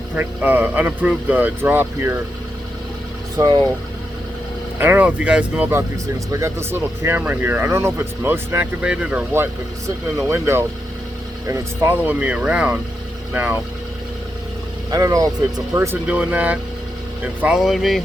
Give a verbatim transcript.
uh, unapproved uh, drop here. So I don't know if you guys know about these things, but I got this little camera here. I don't know if it's motion activated or what, but it's sitting in the window and it's following me around. Now, I don't know if it's a person doing that and following me,